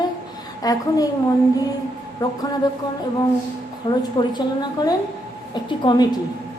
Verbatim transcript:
এখন এই মন্দির রক্ষণাবেক্ষণ এবং খরচ পরিচালনা করেন একটি কমিটি।